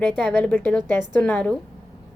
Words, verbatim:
ఇప్పుడైతే అవైలబిలిటీలో తెస్తున్నారు.